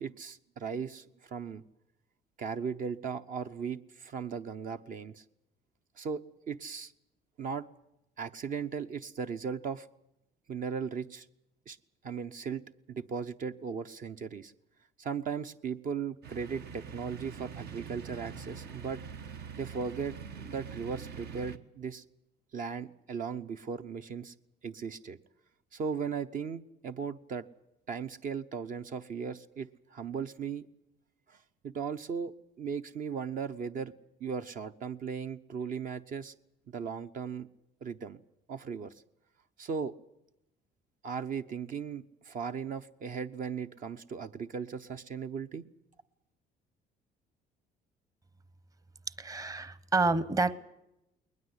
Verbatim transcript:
It's rice from Karvi Delta or wheat from the Ganga plains. So it's not accidental, it's the result of mineral rich, I mean, silt deposited over centuries. Sometimes people credit technology for agriculture access, but they forget that rivers prepared this land long before machines existed. So when I think about the time scale thousands of years, it humbles me. It also makes me wonder whether your short term playing truly matches the long term rhythm of rivers. So, are we thinking far enough ahead when it comes to agriculture sustainability? Um, that